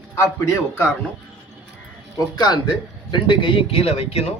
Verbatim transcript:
அப்படியே உட்காரணும். உட்காந்து ரெண்டு கையும் கீழே வைக்கணும்.